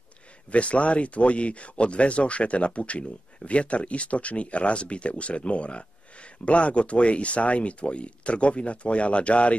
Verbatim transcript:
Veslári tvoji odvezoše te na pučinu, vjetar istočni razbite usred mora. Blago tvoje i sajmi tvoji, trgovina tvoja, lađari